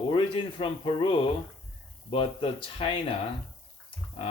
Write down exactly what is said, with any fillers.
origin from Peru, but the China. Uh,